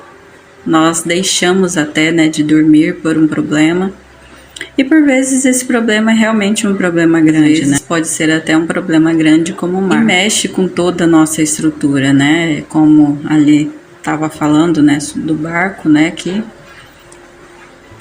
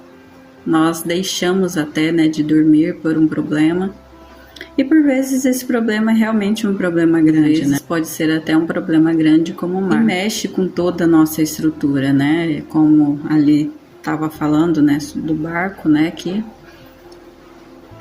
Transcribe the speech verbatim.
Nós deixamos até, né, de dormir por um problema. E por vezes esse problema é realmente um problema grande, né? Pode ser até um problema grande como o mar. E mexe com toda a nossa estrutura, né? Como ali estava falando, né, do barco, né, que